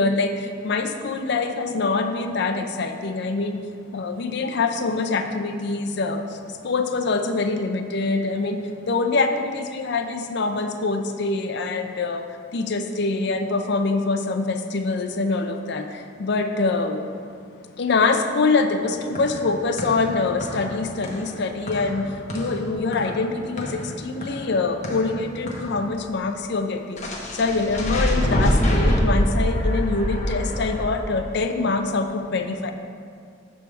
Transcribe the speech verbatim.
Like my school life has not been that exciting. I mean, uh, we didn't have so much activities. Uh, sports was also very limited. I mean, the only activities we had is normal sports day and uh, teachers day and performing for some festivals and all of that. But uh, in our school, uh, there was too much focus on uh, study, study, study, and your your identity was extremely uh, correlated to how much marks you're getting. So I remember in class eight, once I in a unit test, I got uh, ten marks out of twenty-five.